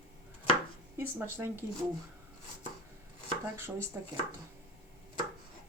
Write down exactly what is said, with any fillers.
І смачненький був. Так що ось таке.